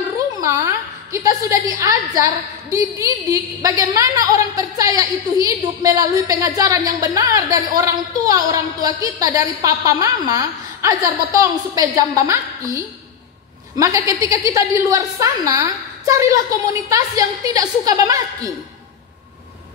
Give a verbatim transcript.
rumah kita sudah diajar, dididik bagaimana orang percaya itu hidup melalui pengajaran yang benar dari orang tua, orang tua kita, dari papa mama, ajar botong supaya jamba maki. Maka ketika kita di luar sana, carilah komunitas yang tidak suka bamaki.